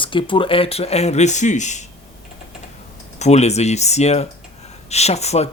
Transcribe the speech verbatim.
que pour être un refuge pour les Égyptiens, chaque fois